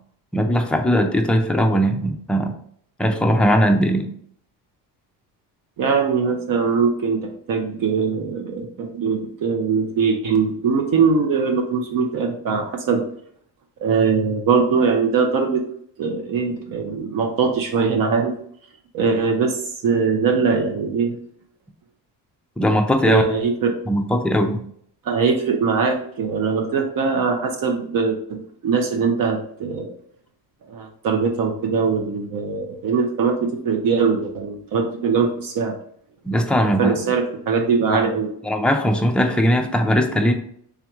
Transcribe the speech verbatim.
مبلغ في حدود قد إيه طيب في الأول يعني؟ آه، هيدخل واحنا معانا قد إيه؟ يعني مثلا ممكن تحتاج آه، في حدود ميتين من ميتين ل خمسمية ألف على حسب. آه، برضو يعني ده درجة آه، إيه آه، مطاطي شوية أنا عارف. آه، بس آه، ده اللي يعني إيه ده مطاطي أوي. آه، هيفرق ده مطاطي أوي. هيفرق معاك. أنا قلت لك بقى حسب الناس اللي أنت هت- هتارجتها وكده وال- لأن الخامات بتفرق جامد، يعني الخامات بتفرق جامد في السعر. يا اسطى، يعني فرق أنا السعر في الحاجات دي بيبقى عالي أوي. أنا لو معايا خمسمية ألف جنيه أفتح باريستا ليه؟